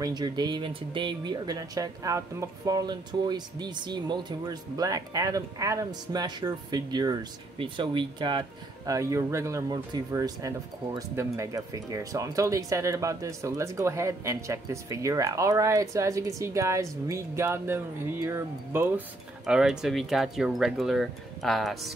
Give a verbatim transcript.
Ranger Dave, and today we are gonna check out the McFarlane Toys D C Multiverse Black Adam Atom Smasher figures. So we got uh, your regular multiverse and of course the mega figure. So I'm totally excited about this, so let's go ahead and check this figure out. Alright, so as you can see guys, we got them here both. Alright, so we got your regular uh,